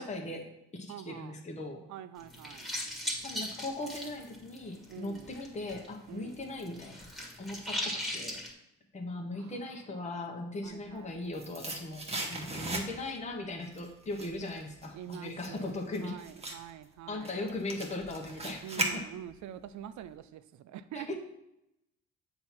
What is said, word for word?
会で生きてきてるんですけど、なんか高校生ぐらいの時に乗ってみて、あ、向いてないみたいな思ったっぽくて、で、まあ向いてない人は運転しない方がいいよと私も、向いてないなみたいな人よくいるじゃないですか、アメリカだと特に。あんたよく免許取れたわねみたいな。うんうん、それ私まさに私ですそれ。